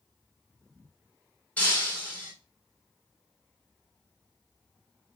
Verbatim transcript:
(no speech)